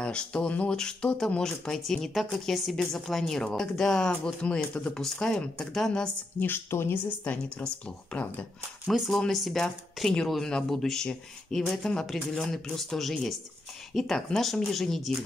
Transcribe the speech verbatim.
что ну вот что-то может пойти не так, как я себе запланировал. Когда вот мы это допускаем, тогда нас ничто не застанет врасплох, правда. Мы словно себя тренируем на будущее, и в этом определенный плюс тоже есть. Итак, в нашем еженедельнике